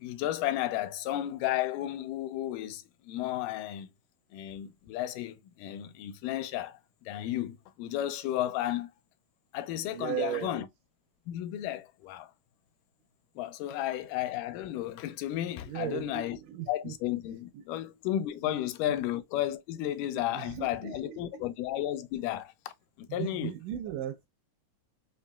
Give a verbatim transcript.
you just find out that some guy whom who who is more um um will I say um influential than you will just show off, and at a second they are Yeah. gone. You'll be like, wow. Wow. So I I, I don't know. To me, I Yeah. don't know. I like the same thing. Don't think before you spend though, because these ladies are in fact they are looking for the highest bidder. I'm Do, telling do, you. do you know that?